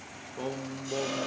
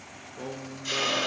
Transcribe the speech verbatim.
Om